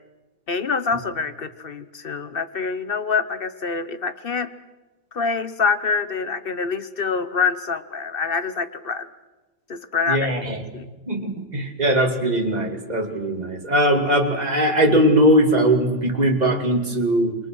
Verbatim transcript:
And you know, it's also very good for you too. And I figure, you know what, like I said, if I can't play soccer, then I can at least still run somewhere. I, I just like to run, just to burn out Yeah. energy. Yeah, that's really nice. That's really nice. Um, um, I, I don't know if I will be going back into